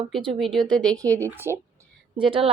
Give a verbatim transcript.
সব কিছু ভিডিওতে দেখিয়ে দিচ্ছি। যেটা